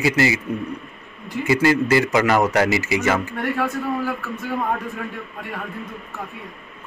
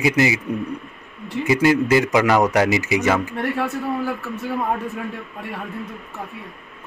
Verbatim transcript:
कितने कितनी देर पढ़ना होता है नीट के एग्जाम? मेरे ख्याल से तो मतलब कम से कम आठ दस घंटे पढ़े हर दिन, तो काफ़ी है।